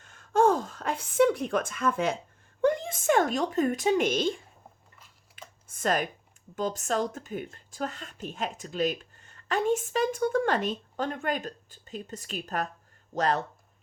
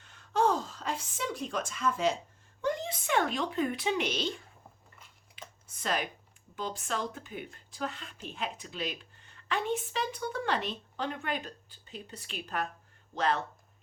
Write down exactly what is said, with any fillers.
Oh, I've simply got to have it. Will you sell your poo to me? So Bob sold the poop to a happy Hector Gloop, and he spent all the money on a robot pooper scooper. Well,